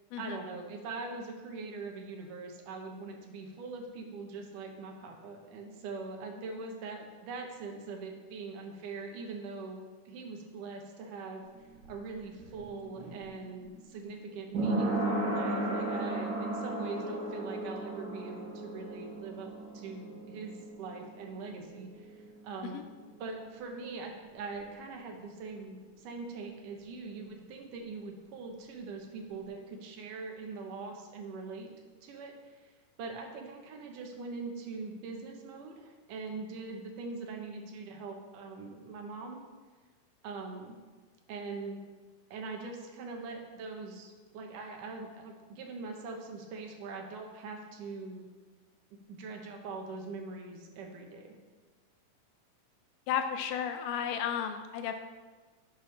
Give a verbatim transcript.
I don't Mhm. know, if I was a creator of a universe, I would want it to be full of people just like my papa, and so, uh, there was that that sense of it being unfair even though he was blessed to have a really full and significant, meaningful life, like, I, in some ways, don't feel like I'll ever be able to really live up to his life and legacy, Mhm. um, but for me, I I kinda had the same same take as you, you would think that you would pull to those people that could share in the loss and relate to it, but I think I kinda just went into business mode and did the things that I needed to to help, um, my mom, um, and and I just kinda let those like, I I've I've given myself some space where I don't have to dredge up all those memories every day. Yeah, for sure, I, um, I def